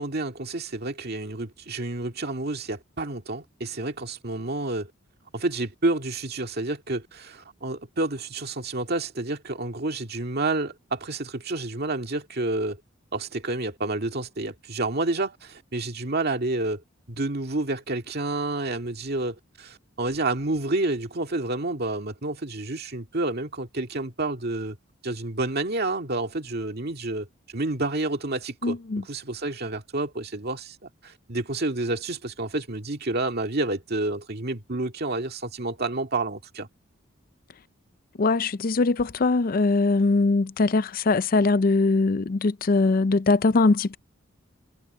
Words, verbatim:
Demander un conseil, c'est vrai qu'il y a une rupt j'ai eu une rupture amoureuse il y a pas longtemps et c'est vrai qu'en ce moment, heu, en fait, j'ai peur du futur. C'est-à-dire que en peur de futur sentimental, c'est-à-dire qu'en gros, j'ai du mal après cette rupture, j'ai du mal à me dire que alors c'était quand même il y a pas mal de temps, c'était il y a plusieurs mois déjà, mais j'ai du mal à aller, heu, de nouveau vers quelqu'un et à me dire, heu, on va dire à m'ouvrir et du coup, en fait, vraiment, bah, maintenant, en fait, j'ai juste une peur et même quand quelqu'un me parle de dire d'une bonne manière, hein, bah, en fait, je limite, je je mets une barrière automatique, quoi. Du Mmh. coup, c'est pour ça que je viens vers toi pour essayer de voir si tu des conseils ou des astuces parce qu'en fait, je me dis que là, ma vie, elle va être, heu, entre guillemets «bloquée», on va dire, sentimentalement parlant, en tout cas. Ouais, je suis désolée pour toi. Hem, tu l'air ça ça a l'air de de te de t'atteindre un petit peu.